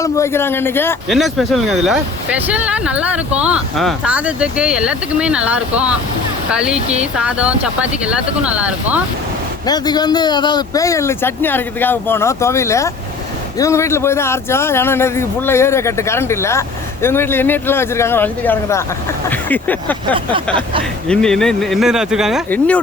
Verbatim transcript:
வைக்கிறாங்க இன்னைக்கு. என்ன ஸ்பெஷலுங்க இதுல? ஸ்பெஷல்னா நல்லா இருக்கும், சாதத்துக்கு எல்லாத்துக்குமே நல்லா இருக்கும், களிக்கு சாதம் சப்பாத்திக்கு எல்லாத்துக்கும் நல்லா இருக்கும். நேற்றுக்கு வந்து அதாவது பேயல் சட்னி அரைக்கிறதுக்காக போனோம் துவையில். இவங்க வீட்டில் போய் தான் அரைச்சோம். ஏன்னா நேற்றுக்கு ஃபுல்லாக ஏரியா கட்டு கரண்ட் இல்லை. இவங்க வீட்டில் எண்ணெய்லாம் வச்சுருக்காங்க, வசதிக்காரங்க தான். இன்னும் என்ன என்ன வச்சுருக்காங்க? எண்ணெய்